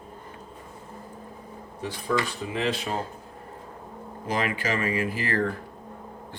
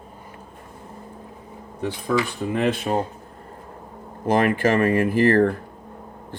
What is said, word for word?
this first initial line coming in here